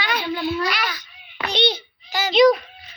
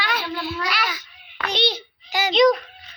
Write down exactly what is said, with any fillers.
Ih, you.